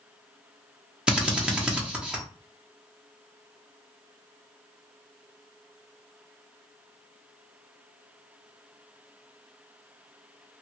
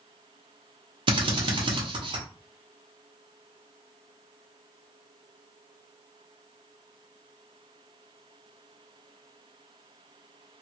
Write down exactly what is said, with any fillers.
(no speech)